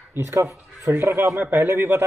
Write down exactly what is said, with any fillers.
इसका फिल्टर का मैं पहले भी बता